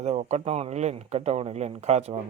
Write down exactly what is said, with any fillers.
હવે કટાવણ લઈને કટાવણ લઈને ખાંચવાનું